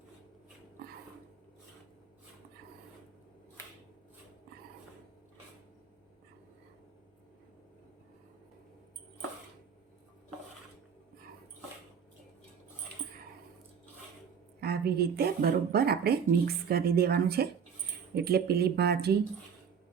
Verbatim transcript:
આવી રીતે બરોબર આપણે મિક્સ કરી દેવાનું છે, એટલે પેલી ભાજી